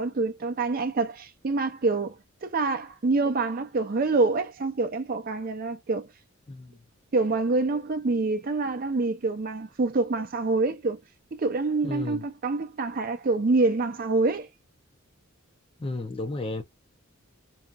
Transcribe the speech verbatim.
túi trong tai như anh thật, nhưng mà kiểu tức là nhiều bạn nó kiểu hơi lố ấy, xong kiểu em có cảm nhận là kiểu Ừ. kiểu mọi người nó cứ bị tức là đang bị kiểu mạng phụ thuộc mạng xã hội ấy, kiểu cái kiểu đang đang trong, Ừ. trong, trong cái trạng thái là kiểu nghiền mạng xã hội ấy. Ừ, đúng rồi em.